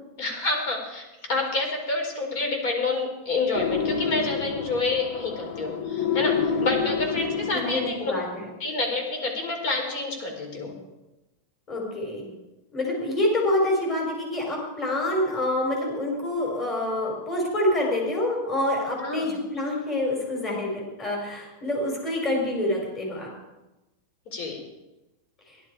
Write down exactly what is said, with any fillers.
आप कह सकते हो it's totally depend on enjoyment, क्योंकि मैं ज़्यादा एन्जॉय नहीं करती हूँ, है ना? बट अगर फ्रेंड्स के साथ भी ऐसे ज़ाहिर-सी बात है। इग्नोर नेगलेक्ट नहीं करती, मैं प्लान चेंज कर देती हूँ। ओके। मतलब ये तो बहुत अच्छी बात है कि कि आप प्लान अ, मतलब उनको अ, पोस्टपोन कर देते हो और अपने हाँ, जो प्लान है उसको ज़ाहिर अ, मतलब उसको ही कंटिन्यू रखते हो आप। जी।